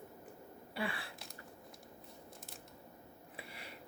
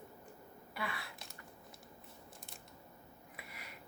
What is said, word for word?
Ah.